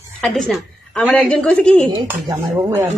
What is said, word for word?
আর this না, আমার একজন কইছে কি জামাই বাবু